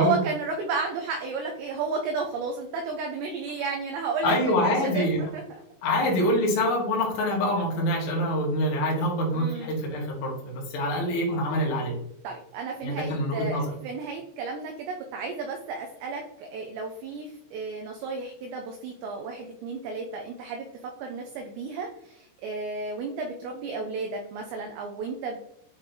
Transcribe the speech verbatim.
هو كان الراجل بقى عنده حق يقول لك إيه، هو كده وخلاص، أنت هتوجع دماغي ليه يعني، أنا هاقول لك أيوه عادي، عادي قُل لي سبب وأنا أقتنع بقى أو ما أقتنعش، أنا ودماغي عادي هاخبط دماغي في الحيط إمم. في الآخر برضه، بس على الأقل إيه، يكون عمل اللي عليه. طيب أنا في يعني ده كان نهاية من وجهة نظري. في نهاية كلامنا كده كنت عايزة بس أسألك آآ لو في ف آآ نصايح كده بسيطة واحد، اتنين، تلاتة أنت حابب تفكّر نَفْسك بيها آآ وأنت بتربّي أولادك مثلًا أو وأنت